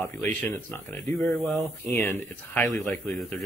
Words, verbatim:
population, it's not going to do very well, and it's highly likely that they're